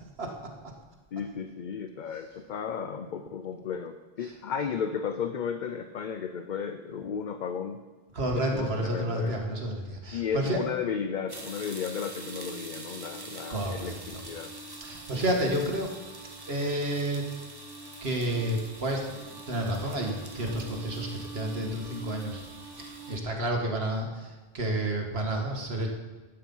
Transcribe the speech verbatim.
Sí, sí, sí, o sea, eso está un poco complejo. Y, ay, lo que pasó últimamente en España, que se fue, hubo un apagón Correcto, por eso te lo decía, por eso te lo decía. Y es pues, una debilidad, una debilidad de la tecnología, ¿no? La, la oh, electricidad. Pues fíjate, yo creo eh, que puedes tener razón, hay ciertos procesos que efectivamente dentro de cinco años está claro que van a, que van a ser